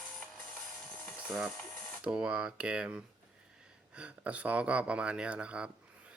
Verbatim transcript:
สำหรับตัวเกม Asphalt ก็ประมาณนี้นะครับ